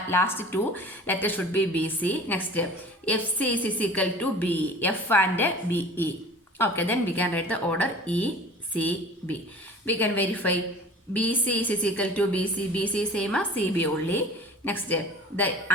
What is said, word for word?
last two letters should be B C. Next, F C is, is equal to B E. F and B E. Okay, then we can write the order E C B. We can verify B C is, is equal to B C. B C same as C B only. Next, the